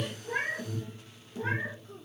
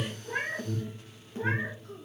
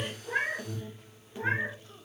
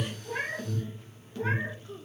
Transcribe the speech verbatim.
(no speech)